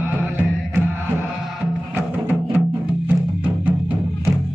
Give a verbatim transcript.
(no speech)